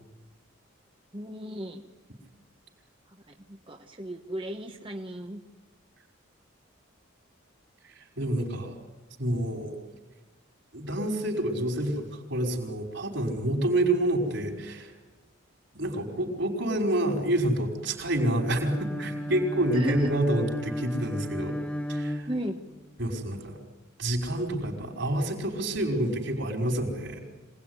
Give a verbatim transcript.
니, 그러니까 저기 그래 이스카니. でもなんか、その、男性とか女性とか関わらず、そのパートナーに求めるものって、なんか僕はまあ、ゆうさんと近いな、結構似てるなと思って聞いてたんですけど、はい。でもそのなんか、時間とかやっぱ合わせてほしい部分って結構ありますよね。